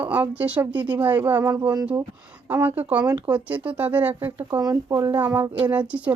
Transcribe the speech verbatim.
যেসব দিদিভাই বা আমার বন্ধু আমাকে কমেন্ট করছে, তো তাদের একটা একটা কমেন্ট পড়লে আমার এনার্জি চলে